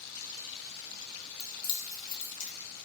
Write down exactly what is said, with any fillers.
(no speech)